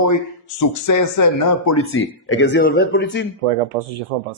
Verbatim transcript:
suksese në polici. E ke zgjedhur vetë policin? Po e ka pasur gjithmonë pas.